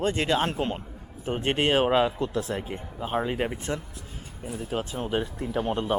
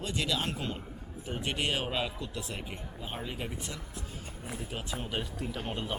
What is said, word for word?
ওই যেটা আনকমন, তো যেটি ওরা করতেছে আর কি, হার্লি ডেভিডসন। এখানে দেখতে পাচ্ছেন ওদের তিনটা মডেল দেওয়া